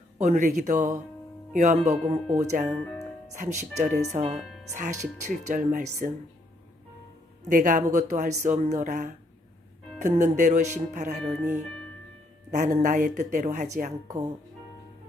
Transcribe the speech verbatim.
오늘의 기도 요한복음 오 장 삼십 절에서 사십칠 절 말씀. 내가 아무것도 할 수 없노라. 듣는 대로 심판하노니 나는 나의 뜻대로 하지 않고